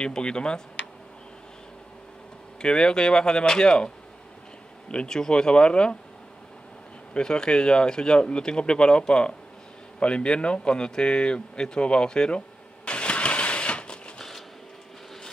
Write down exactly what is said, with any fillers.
Y un poquito más. Que veo que baja demasiado. Le enchufo esa barra. Eso es que ya, eso ya lo tengo preparado para pa el invierno, cuando esté esto bajo cero.